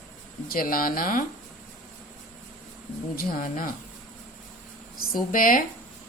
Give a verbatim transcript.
जलाना, बुझाना। सुबह